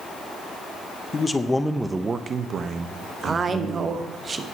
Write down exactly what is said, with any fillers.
He was a woman with a working brain. I know. She